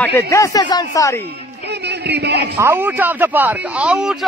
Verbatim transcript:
This is Ansari. Out of the park. Out.